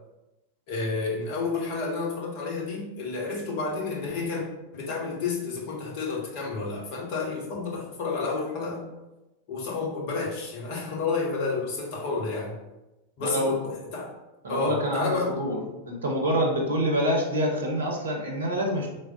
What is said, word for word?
آآ إن أول حلقة اللي أنا اتفرّجت عليها دي، اللي عرفته بعدين إن هي كانت بتعمل test إذا كنت هتقدر تكمّل والّا لأ، فأنت يُفضّل إنك تتفرّج على أول حلقة، وطبعًا ب بلاش يعني أنا رأيي بلاش بس أنت حُر يعني. أنا بس ب باقو تع أنا باقول لك آه، أنا تعالَ عندي بقى فضول، أنت مجرّد بتقول لي بلاش دي هتخلّيني أصلًا إن أنا لازم أشوفه.